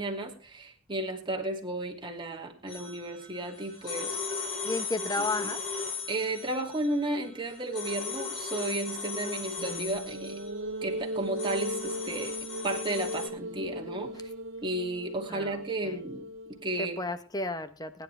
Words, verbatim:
mañanas y en las tardes voy a la, a la universidad y pues... ¿Y en qué trabajas? Eh, trabajo en una entidad del gobierno, soy asistente administrativa, eh, que ta- como tal es este, parte de la pasantía, ¿no? Y ojalá Ah, ok. que, Te que puedas quedar ya trabajando.